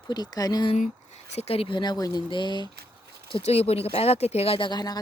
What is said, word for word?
아프리카는 색깔이 변하고 있는데 저쪽에 보니까 빨갛게 돼가다가 하나가